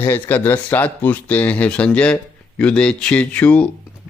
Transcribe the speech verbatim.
है इसका दृष्टांत पूछते हैं संजय। युधेच्छेषु